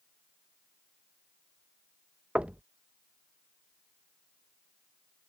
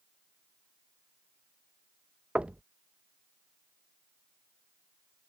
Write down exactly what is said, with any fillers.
(no speech)